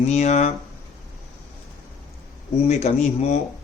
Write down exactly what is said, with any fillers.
tenía un mecanismo